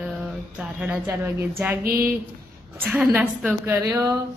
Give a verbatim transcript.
ચાર સાડા ચાર વાગે જાગી, ચા નાસ્તો કર્યો,